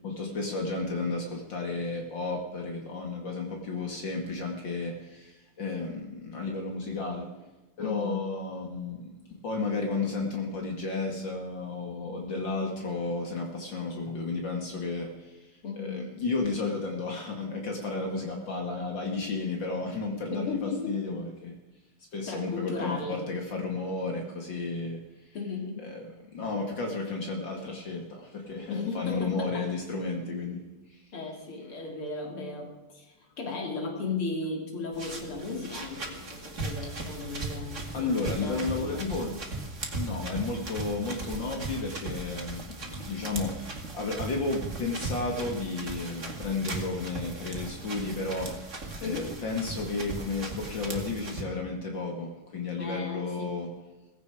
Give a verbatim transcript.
molto spesso la gente tende ad ascoltare pop, reggaeton, cose un po' più semplici anche eh, a livello musicale, però mh, poi magari quando sentono un po' di jazz o dell'altro se ne appassionano subito, quindi penso che Eh, io di solito tendo anche a sparare la musica a palla ai vicini, però non per dargli fastidio, perché spesso comunque quel pianoforte che fa rumore e così. Mm-hmm. Eh, no, ma più che altro perché non c'è altra scelta, perché fanno rumore gli strumenti, quindi. Eh sì, è vero, è vero. Che bello, ma quindi tu lavori sulla musica? Allora, a livello lavorativo no, è molto, molto un hobby, perché diciamo avevo pensato di prenderlo come carriera di studi, però eh, penso che come sbocchi lavorativi ci sia veramente poco, quindi a livello